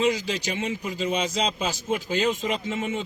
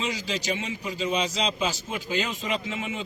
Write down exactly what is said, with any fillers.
موږ د چمن پر دروازه پاسپورت په یو صورت نه منو،